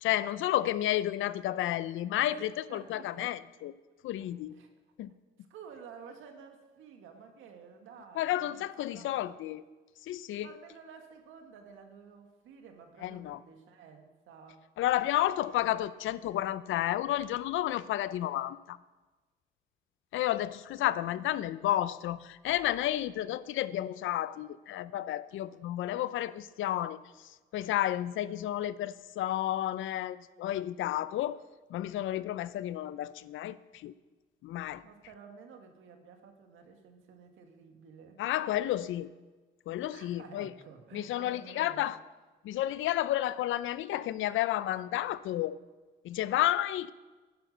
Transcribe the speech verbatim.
Cioè, non solo che mi hai rovinato i capelli, ma hai preteso il pagamento. Tu ridi. Scusa, ma c'è una sfiga, ma che? Ho Dai, pagato un sacco di ma, soldi. Sì, ma sì. almeno la seconda te la dovevo offrire, ma Eh proprio per no. decenza. Allora, la prima volta ho pagato centoquaranta euro, il giorno dopo ne ho pagati novanta. E io ho detto, scusate, ma il danno è il vostro. Eh, ma noi i prodotti li abbiamo usati. Eh, vabbè, io non volevo fare questioni. Poi sai, non sai chi sono le persone. Ho evitato, ma mi sono ripromessa di non andarci mai più. Mai. Ma spero almeno che poi abbia fatto una recensione terribile. Ah, quello sì, quello sì. Poi Ecco, mi sono almeno. litigata, mi sono litigata pure la- con la mia amica che mi aveva mandato. Dice, vai.